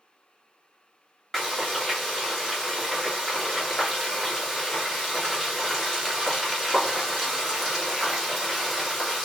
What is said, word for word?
(no speech)